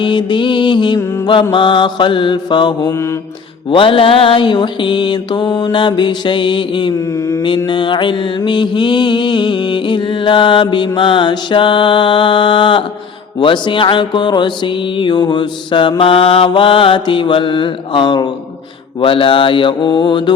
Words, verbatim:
أيديهم وما خلفهم ولا يحيطون بشيء من علمه إلا بما شاء وسع كرسيه السماوات والأرض ولا يؤوده